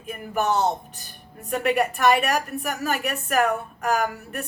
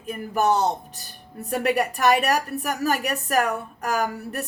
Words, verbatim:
involved. And somebody got tied up in something, I guess so. Um, this